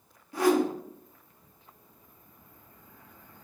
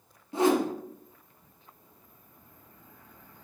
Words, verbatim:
(no speech)